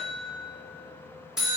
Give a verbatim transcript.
(no speech)